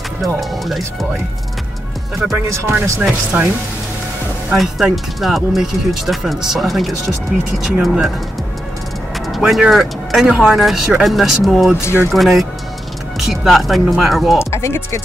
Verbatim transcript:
No, nice boy. If I bring his harness next time, I think that will make a huge difference. I think it's just me teaching him that when you're in your harness, you're in this mode, you're going to keep that thing no matter what. I think it's good